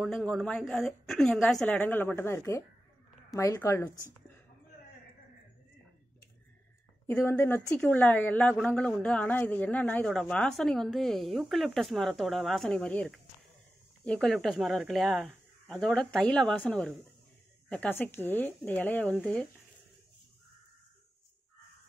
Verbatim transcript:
ஒன்றுங்க ஒன்றுமா எங்காவது எங்காவது சில இடங்களில் மட்டும்தான் இருக்குது மயில்கால் நொச்சி. இது வந்து நொச்சிக்கு உள்ள எல்லா குணங்களும் உண்டு. ஆனால் இது என்னென்னா இதோட வாசனை வந்து யூக்கலிப்டஸ் மரத்தோட வாசனை மாதிரியே இருக்குது. யூக்கலிப்டஸ் மரம் இருக்கு இல்லையா, அதோட தைல வாசனை வருது. இந்த கசக்கி இந்த இலையை வந்து